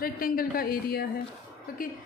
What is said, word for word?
Rectangle का area है। Okay,